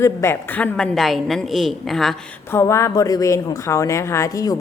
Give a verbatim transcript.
พืชแบบขั้นบันไดนั่นเองนะคะเพราะว่าบริเวณของเขานะคะที่อยู่